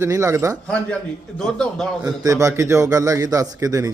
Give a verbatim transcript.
ਨਹੀਂ ਲੱਗਦਾ। ਹਾਂਜੀ ਹਾਂਜੀ ਦੁੱਧ ਆਉਂਦਾ ਤੇ ਬਾਕੀ ਜੋ ਗੱਲ ਹੈਗੀ ਦੱਸ ਕੇ ਦੇਣੀ।